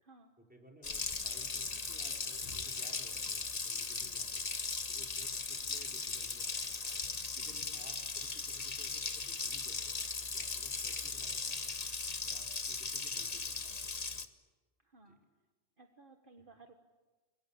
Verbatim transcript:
हाँ। तो कई बार ना वो टाइम पे होता है कि आप जैसे गैप हो जाता है या फिर कम्युनिकेशन गैप हो जाता है, तो वो ट्रस्ट उसमें डिफ़िकल्टी आती है। लेकिन आप थोड़ी-सी छोटे-छोटे होते हैं, कैसे डील करते हैं? इससे आपका ना ट्रस्ट भी बना रहता है और आप एक-दूसरे की हेल्प भी कर पाते हैं। हाँ, जी। ऐसा कई हुँ, हुँ। बार